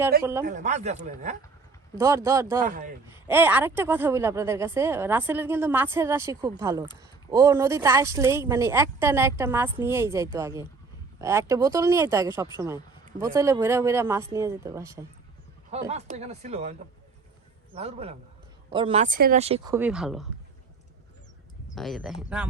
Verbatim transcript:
Share করলাম। ধর ধর ধর এই আরেকটা কথা বলি আপনাদের কাছে, রাসেলের কিন্তু মাছের রাশি খুব ভালো। ও নদীতে আসলেই মানে একটা না একটা মাছ নিয়েই যাইতো, আগে একটা বোতল নিয়েই তো আগে সবসময় বোতলে ভরা ভরা মাছ নিয়ে যেত বাসায়। ওর মাছের রাশি খুবই ভালো। ওই যে দেখেন